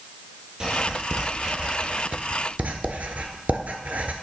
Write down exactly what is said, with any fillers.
(no speech)